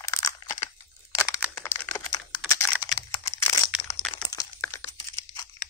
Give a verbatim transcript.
(no speech)